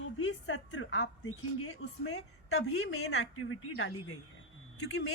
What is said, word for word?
जो भी सत्र आप देखेंगे उसमें तभी मेन एक्टिविटी डाली गई है, क्योंकि